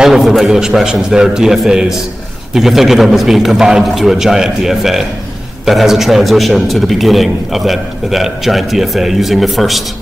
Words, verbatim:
all of the regular expressions, they're D F As. You can think of them as being combined into a giant D F A that has a transition to the beginning of that, that giant D F A using the first